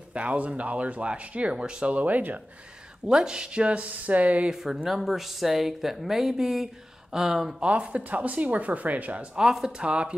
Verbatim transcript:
one thousand dollars last year, and we're a solo agent. Let's just say, for numbers' sake, that maybe um, off the top, let's say you work for a franchise. Off the top,